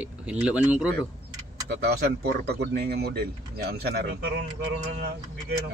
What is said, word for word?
Hinlo man mong krudo. two thousand four pagod na yung model. Nya unsa na ron? Karon karon na bigay ng